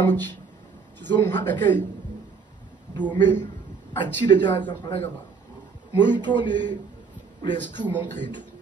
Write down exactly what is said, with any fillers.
muke ki zo mu haɗa kai domin a ci da jihar Zamfara gaba. Mun to ne rescue mun kai to